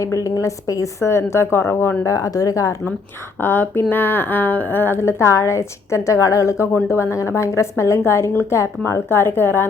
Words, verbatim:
ബിൽഡിങ്ങിൽ സ്പേസ് എന്താ കുറവുണ്ട്, അതൊരു കാരണം. പിന്നെ അതിൽ താഴെ ചിക്കൻ്റെ കടകളൊക്കെ കൊണ്ടുവന്ന് അങ്ങനെ ഭയങ്കര സ്മെല്ലും കാര്യങ്ങളൊക്കെ ആയപ്പം ആൾക്കാർ കയറാൻ